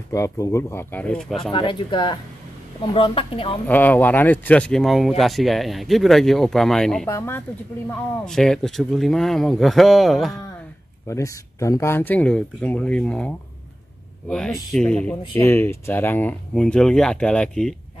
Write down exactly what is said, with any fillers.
Bawah bonggol akarnya juga sampai. Akarnya juga memberontak ini Om. Uh, warnanya jelas ini mau mutasi ya. Kayaknya. Ini berapa ini Obama ini? Obama tujuh puluh lima Om. C tujuh puluh lima monggo. Wah. Bonus dan pancing loh tujuh puluh lima. Wah, bonus, ini, ini jarang muncul ini ada lagi.